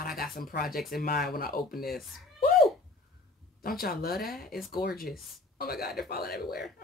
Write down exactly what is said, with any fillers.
I got some projects in mind when I open this. Woo! Don't y'all love that? It's gorgeous. Oh my God, they're falling everywhere.